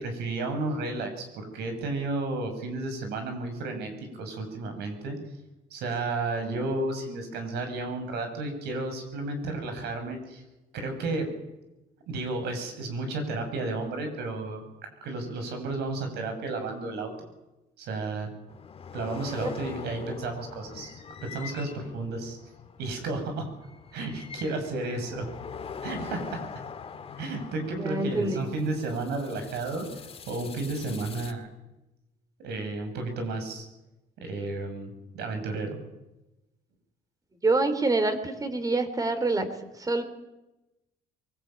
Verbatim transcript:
Preferiría uno relax porque he tenido fines de semana muy frenéticos últimamente. O sea, llevo sin descansar ya un rato y quiero simplemente relajarme. Creo que, digo, es, es mucha terapia de hombre, pero creo que los, los hombres vamos a terapia lavando el auto. O sea, lavamos el auto y ahí pensamos cosas, pensamos cosas profundas. Y es como, quiero hacer eso. ¿Tú qué Ya prefieres? ¿Un entendí. fin de semana relajado o un fin de semana eh, un poquito más eh, aventurero? Yo en general preferiría estar relax, solo